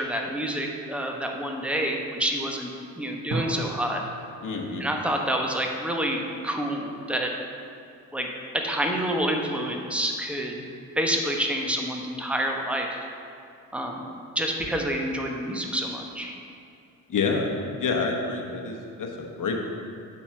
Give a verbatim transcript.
that music uh, that one day when she wasn't, you know, doing so hot. Mm-hmm. And I thought that was like really cool that like a tiny little influence could basically change someone's entire life um, just because they enjoyed the music so much. Yeah, yeah, I agree. That is that's a great